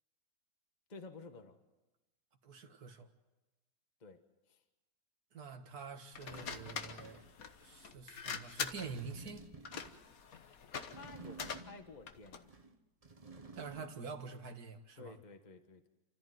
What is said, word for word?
对，他不是歌手。不是歌手。对。那他是是什么？是电影明星。他有拍过电影，但是他主要不是拍电影，是吧？对对对对对。